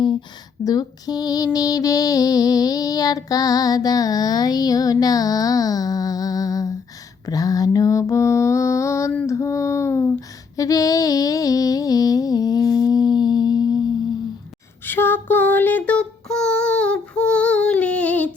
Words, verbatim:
দুঃখিনী রে আর কাঁদাইও না, প্রাণবন্ধু রে। সকল দুঃখ ভুলে